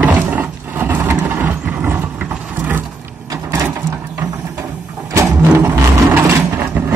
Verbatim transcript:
(no speech)